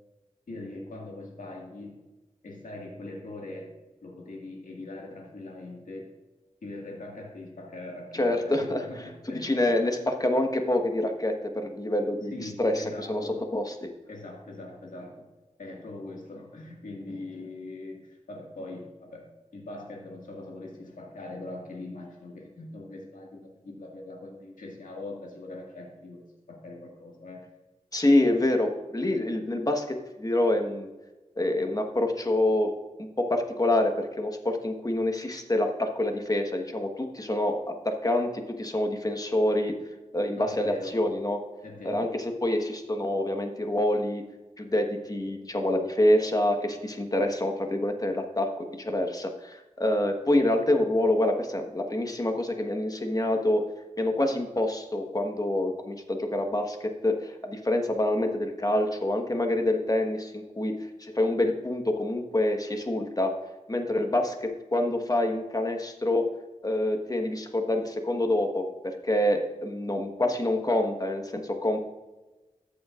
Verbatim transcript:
fidati che quando poi sbagli e sai che quell'errore lo potevi evitare tranquillamente, ti verrebbe anche a te di spaccare la racchetta. Certo, tu dici ne, ne spaccano anche poche di racchette per il livello di sì, stress esatto. a cui sono sottoposti. Esatto, esatto, esatto. È proprio questo, no? Quindi, vabbè, poi, vabbè, il basket non so cosa vorresti spaccare, però anche lì immagino che dopo che sbagli una tripla per la quindicesima volta, sicuramente anche lì vorresti spaccare qualcosa, eh? Sì, è vero. Lì il- nel basket, ti dirò, è un, è un approccio un po' particolare perché è uno sport in cui non esiste l'attacco e la difesa, diciamo, tutti sono attaccanti, tutti sono difensori eh, in base È alle vero, azioni, no? è Eh, vero. anche se poi esistono ovviamente i ruoli più dediti, diciamo, alla difesa, che si disinteressano, tra virgolette, dell'attacco e viceversa. Eh, poi in realtà è un ruolo, guarda, questa è la primissima cosa che mi hanno insegnato, mi hanno quasi imposto quando ho cominciato a giocare a basket, a differenza banalmente del calcio, o anche magari del tennis, in cui se fai un bel punto comunque si esulta, mentre nel basket quando fai un canestro eh, te ne devi scordare il secondo dopo, perché non- quasi non conta, nel senso con-